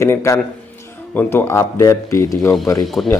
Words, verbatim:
Ini kan untuk update video berikutnya.